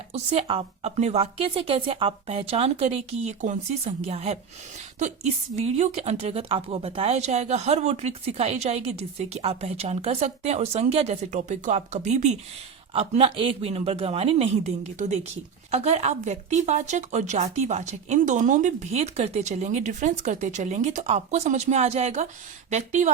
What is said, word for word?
उससे आप अपने वाक्य से कैसे आप पहचान करें कि ये कौन सी संज्ञा है। तो इस वीडियो के अंतर्गत आपको बताया जाएगा, हर वो ट्रिक सिखाई जाएगी जिससे कि आप पहचान कर सकते हैं और संज्ञा जैसे टॉपिक को आप कभी भी अपना एक भी नंबर गंवाने नहीं देंगे। तो देखिए, अगर आप व्यक्तिवाचक और जातिवाचक इन दोनों में भेद करते चलेंगे, डिफरेंस करते चलेंगे, तो आपको समझ में आ जाएगा व्यक्तिवाचक